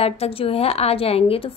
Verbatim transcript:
तक जो है आ जाएंगे तो